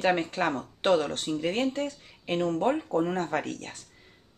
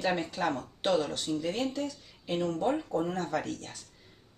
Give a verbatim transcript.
Ya mezclamos todos los ingredientes en un bol con unas varillas.